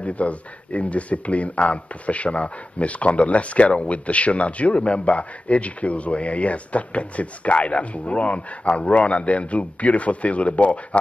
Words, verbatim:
it as indiscipline and professional misconduct. Let's get on with the show now. Do you remember Ejike Uzoh? Yes, that petite guy that will run and run and then do beautiful things with the ball.